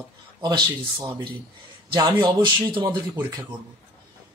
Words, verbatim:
ওয়া বাশশিরিস সাবিরিন, যে আমি অবশ্যই তোমাদেরকে পরীক্ষা করব।